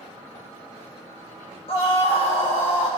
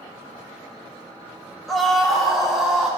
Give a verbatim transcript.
(no speech)